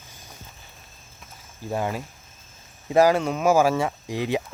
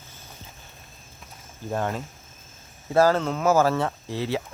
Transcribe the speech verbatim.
ഇതാണ് ഇതാണ് നുമ്മ പറഞ്ഞ ഏരിയ.